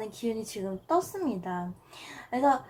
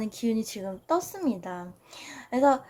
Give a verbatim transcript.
기운이 지금 떴습니다. 그래서